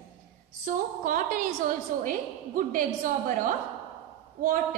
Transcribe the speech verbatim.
So cotton is also a good absorber of water.